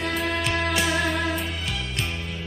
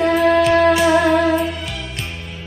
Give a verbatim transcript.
(no speech)